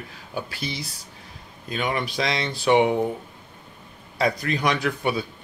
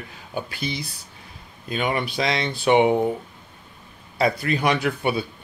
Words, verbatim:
a piece. You know what I'm saying? So at three hundred for the